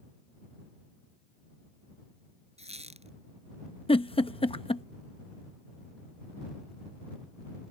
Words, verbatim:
(no speech)